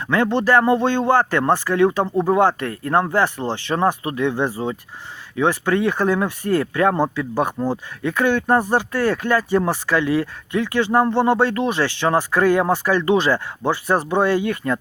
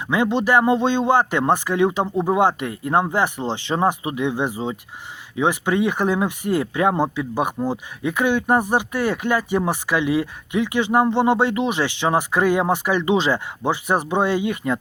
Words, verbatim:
Ми будемо воювати, москалів там убивати. І нам весело, що нас туди везуть. І ось приїхали ми всі прямо під Бахмут. І криють нас з арти, кляті москалі. Тільки ж нам воно байдуже, що нас криє москаль дуже, бо ж вся зброя їхня.